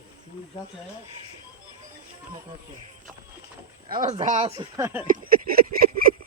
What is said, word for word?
আবার যা আছে